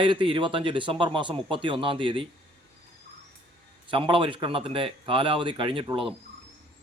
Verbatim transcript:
രണ്ടായിരത്തി ഇരുപത്തഞ്ച് ഡിസംബർ മാസം മുപ്പത്തി ഒന്നാം തീയതി ശമ്പള പരിഷ്കരണത്തിൻ്റെ കാലാവധി കഴിഞ്ഞിട്ടുള്ളതും